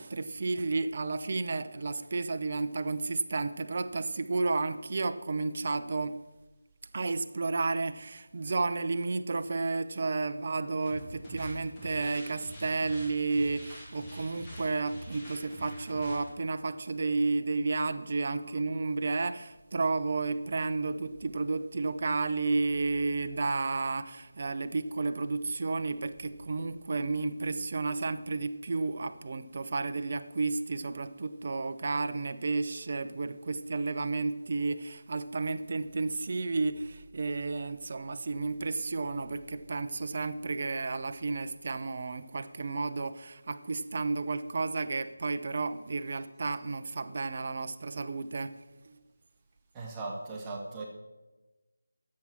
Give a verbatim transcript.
tre figli, alla fine la spesa diventa consistente, però ti assicuro anch'io ho cominciato a esplorare zone limitrofe, cioè vado effettivamente ai castelli o comunque appunto se faccio appena faccio dei, dei viaggi anche in Umbria, eh, trovo e prendo tutti i prodotti locali dalle piccole produzioni perché comunque mi impressiona sempre di più appunto fare degli acquisti, soprattutto carne, pesce, per questi allevamenti altamente intensivi. E insomma sì, mi impressiono perché penso sempre che alla fine stiamo in qualche modo acquistando qualcosa che poi però in realtà non fa bene alla nostra salute. Esatto, esatto.